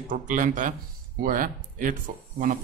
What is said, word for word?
total length है वो है एट वन